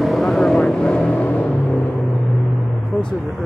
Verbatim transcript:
Another alignment closer to Earth.